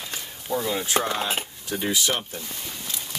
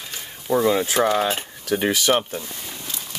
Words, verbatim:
we're going to try to do something.